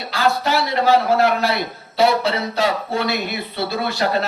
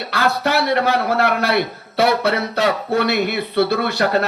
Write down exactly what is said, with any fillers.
आस्था निर्माण होणार नाही तोपर्यंत कोणीही सुधरू शकणार